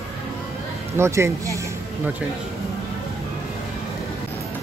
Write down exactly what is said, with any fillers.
No change. Yeah, yeah. No change.